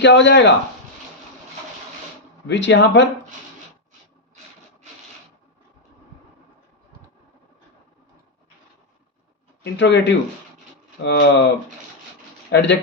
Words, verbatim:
क्या हो जाएगा, विच यहां पर इंट्रोगेटिव एडजेक्टिव